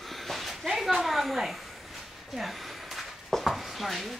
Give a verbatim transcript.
Now you're going the wrong way. Yeah. Smart.